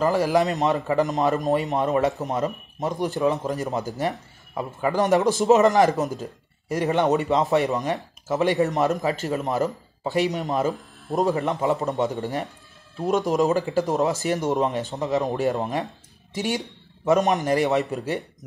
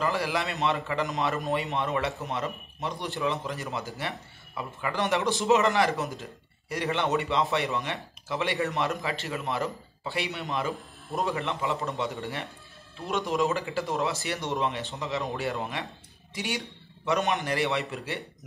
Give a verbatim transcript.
அதனால் எல்லாமே மாறும். கடன் மாறும், நோய் மாறும், வழக்கு மாறும், மருத்துவ செலவெல்லாம் குறைஞ்சிரும் பார்த்துக்குங்க. அப்படி கடன் வந்தால் கூட சுபகடனாக இருக்கும். வந்துட்டு எதிரிகள்லாம் ஓடி ஆஃப் ஆயிடுவாங்க. கவலைகள் மாறும், காட்சிகள் மாறும், பகைமை மாறும், உறவுகள்லாம் பலப்படும் பார்த்துக்கிடுங்க. தூரத்து உறவு கூட கிட்டத்து உறவாக சேர்ந்து வருவாங்க, சொந்தக்காரன் ஓடியாருவாங்க. திடீர் வருமானம் நிறைய வாய்ப்பு இருக்குது.